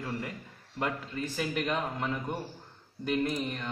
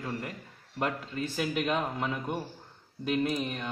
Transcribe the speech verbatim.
ఉండే, బట్ రీసెంట్గా మనకు దీన్ని